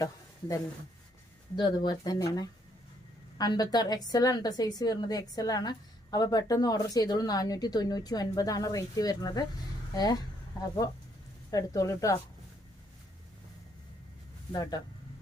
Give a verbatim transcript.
കേട്ടോ. ഇതെല്ലാം ഇതും അതുപോലെ തന്നെയാണ്. അൻപത്താറ് എക്സൽ ആണ് കേട്ടോ സൈസ് വരുന്നത്, എക്സൽ ആണ്. അപ്പോൾ പെട്ടെന്ന് ഓർഡർ ചെയ്തോളൂ. നാനൂറ്റി തൊണ്ണൂറ്റി ഒൻപതാണ് റേറ്റ് വരുന്നത്. ഏഹ് അപ്പോൾ എടുത്തോളൂ കേട്ടോ. ഇതാട്ടോ